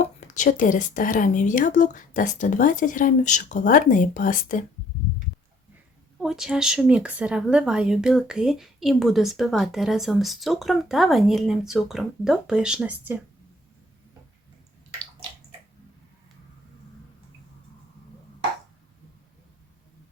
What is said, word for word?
чотириста грамів яблук та сто двадцять грамів шоколадної пасти. У чашу міксера вливаю білки і буду збивати разом з цукром та ванільним цукром до пишності.